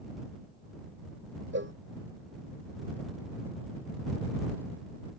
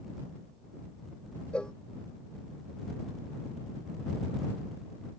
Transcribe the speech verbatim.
(no speech)